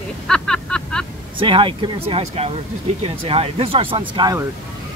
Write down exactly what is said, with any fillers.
Say hi. Come here and say hi, Skylar. Just peek in and say hi. This is our son, Skylar.